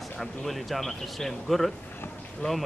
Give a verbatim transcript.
عبد الولي جامع حسين قرد